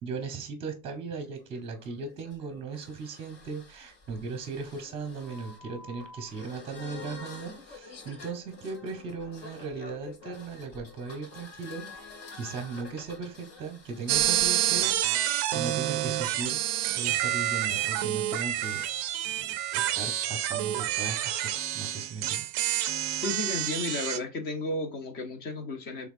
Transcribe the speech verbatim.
Yo necesito esta vida ya que la que yo tengo no es suficiente, no quiero seguir esforzándome, no quiero tener que seguir matándome trabajando. Entonces, ¿qué? Prefiero una realidad alterna en la cual pueda vivir tranquilo, quizás no que sea perfecta, que tenga desafíos, pero que no tenga que sufrir por estar viviendo, o que no tenga que estar pasando por todas estas cosas. No sé si me entiendes. Sí, sí, te entiendo, y la verdad es que tengo como que muchas conclusiones